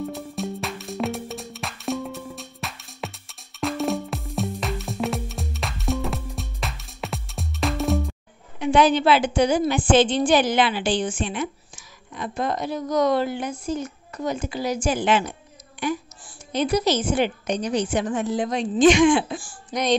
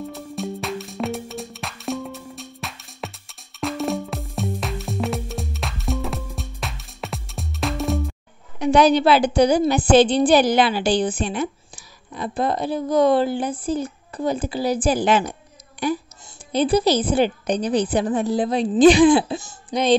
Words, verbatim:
എന്താ ഇനിയിപ്പോൾ അടുത്തത് മെസ്സേജിങ് ജെല്ലാണ് കേട്ടോ യൂസ് ചെയ്യണത്. അപ്പോൾ ഒരു ഗോൾഡൻ സിൽക്ക് പോലത്തെ ഉള്ള ജെല്ലാണ്. ഏഹ് ഇത് ഫേസിലിട്ട് കഴിഞ്ഞാൽ ഫേസ് കാണാൻ നല്ല ഭംഗിയാണ്.